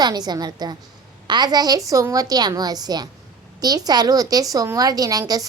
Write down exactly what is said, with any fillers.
स्वामी समर्थ. आज आहे सोमवती अमावस्या. ती चालू होते सोमवार दिनांक